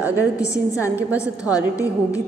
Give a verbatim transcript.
अगर किसी इंसान के पास अथॉरिटी होगी